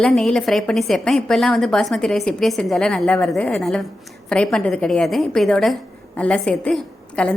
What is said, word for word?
எல்லாம் நெய்யில் ஃப்ரை பண்ணி சேர்ப்பேன். இப்போல்லாம் வந்து பாஸ்மதி ரைஸ் எப்படியே செஞ்சாலும் நல்லா வருது, அதனால் ஃப்ரை பண்ணுறது கிடையாது. இப்போ இதோட நல்லா சேர்த்து கலந்து